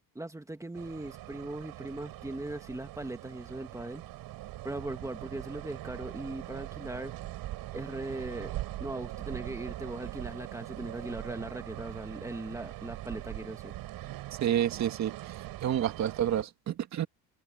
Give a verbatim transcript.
La suerte que mis primos y primas tienen así las paletas y eso del pádel para poder jugar, porque eso es lo que es caro. Y para alquilar es re... No, a gusto tener que irte, vos alquilás la casa y tenés que alquilar otra vez la raqueta, o sea, el, el- la, la paleta quiero decir. Sí, sí, sí. Es un gasto esto otra vez.